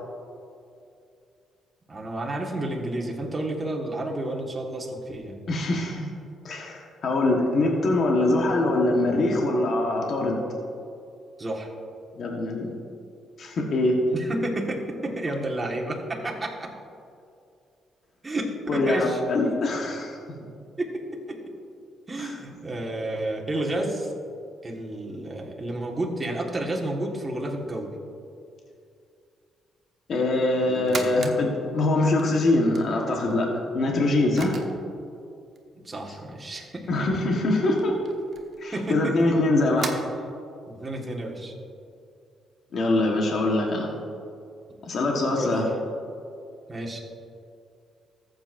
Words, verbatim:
انا انا عارفهم بالانجليزي، فانت قول لي كده العربي وانا ان شاء الله اسلك فيه يعني. هقول لك نبتون ولا زحل ولا المريخ ولا عطارد. زحل. يا ابن ال- ايه. يا ابن اللعيبه. قول يا عم ماشي. يلا. آه، ايه الغاز ال- اللي موجود، يعني اكتر غاز موجود في الغلاف الجوي؟ آه هو مش اكسجين اعتقد، لا نيتروجين صح. صح ماشي. كده اتنين اتنين زي ما احنا. اتنين اتنين يا باشا. يلا يا باشا اقول لك انا. اسالك سؤال قول لي. سهل. ماشي.